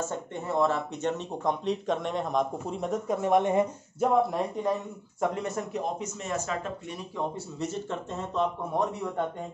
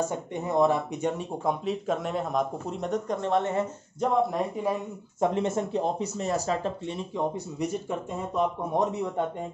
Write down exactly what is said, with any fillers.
सकते हैं और आपकी जर्नी को कंप्लीट करने में हम आपको पूरी मदद करने वाले हैं। जब आप निन्यानवे सब्लिमेशन के ऑफिस में या स्टार्टअप क्लिनिक के ऑफिस में विजिट करते हैं तो आपको हम और भी बताते हैं